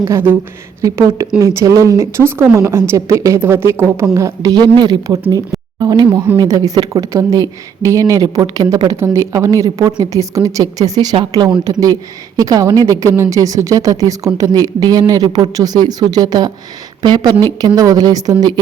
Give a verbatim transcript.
కాదు, రిపోర్ట్ నీ చెల్లెల్ని చూసుకోమను అని చెప్పి వేదవతి కోపంగా డిఎన్ఏ రిపోర్ట్ని అవని మొహం మీద విసిరి కొడుతుంది. డిఎన్ఏ రిపోర్ట్ కింద పడుతుంది. అవని రిపోర్ట్ని తీసుకుని చెక్ చేసి షాక్లో ఉంటుంది. ఇక అవని దగ్గర నుంచి సుజాత తీసుకుంటుంది. డిఎన్ఏ రిపోర్ట్ చూసి సుజాత పేపర్ని కింద వదిలేస్తుంది.